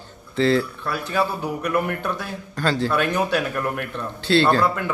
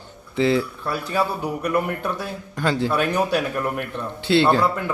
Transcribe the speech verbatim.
ਤੇ ਖਲਚੀਆਂ ਤੋਂ ਦੋ ਕਿਲੋਮੀਟਰ ਤੇ ਹਾਂਜੀ ਰਈਓ ਤਿੰਨ ਕਿਲੋਮੀਟਰ ਠੀਕ ਹੈ ਆਪਣਾ ਪਿੰਡ